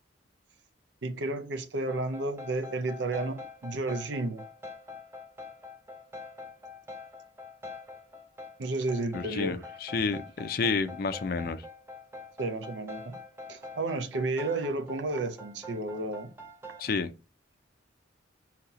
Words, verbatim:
Y creo que estoy hablando del italiano Giorgino. No sé si es italiano. Sí, sí, más o menos. Sí, más o menos, ¿no? Ah, bueno, es que Vieira yo lo pongo de defensivo, ¿verdad? Sí.